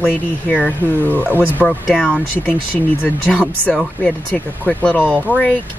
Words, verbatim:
lady here who was broke down. She thinks she needs a jump, so we had to take a quick little break